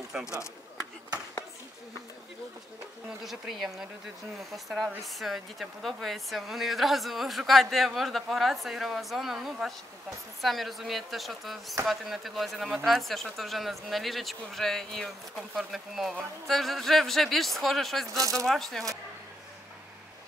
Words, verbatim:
центру. Ну, дуже приємно. Люди ну, постаралися, дітям подобається. Вони одразу шукають, де можна погратися, ігрова зона. Ну, бачите, так. Самі розумієте, що то спати на підлозі на матрасі, а що то вже на, на ліжечку вже і в комфортних умовах. Це вже, вже, вже більш схоже щось до домашнього.